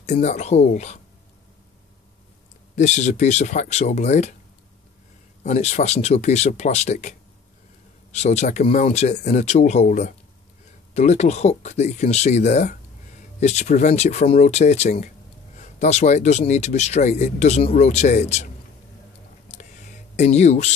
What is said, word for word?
in that hole. This is a piece of hacksaw blade and it's fastened to a piece of plastic so that I can mount it in a tool holder. The little hook that you can see there is to prevent it from rotating. That's why it doesn't need to be straight, it doesn't rotate. In use,